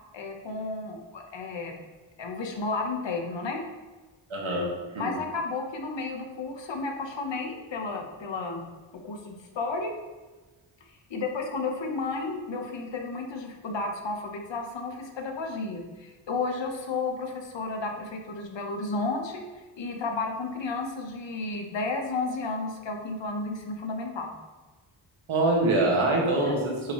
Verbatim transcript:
é, com é, é um vestibular interno, né? Aham. Mas Uhum. acabou que no meio do curso eu me apaixonei pela, pela, o curso de História. E depois, quando eu fui mãe, meu filho teve muitas dificuldades com a alfabetização, eu fiz pedagogia. Eu, hoje eu sou professora da Prefeitura de Belo Horizonte e trabalho com crianças de dez, onze anos, que é o quinto ano do ensino fundamental. Olha, ah, então você